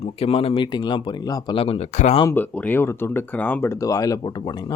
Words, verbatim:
முக்கியமான மீட்டிங்லாம் போகிறீங்களா, அப்போல்லாம் கொஞ்சம் கிராம்பு, ஒரே ஒரு துண்டு கிராம்பு எடுத்து வாயில் போட்டு போனீங்கன்னா